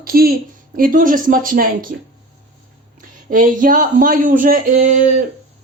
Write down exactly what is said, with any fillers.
такі і дуже смачненькі. Я маю вже